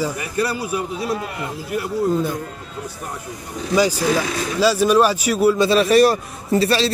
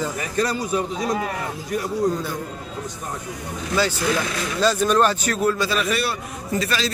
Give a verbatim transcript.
كلام مو ظابط زي ما نجي ابوه خمسطعش ما يصير. لا لازم الواحد شي يقول مثلا خيو اندفع لي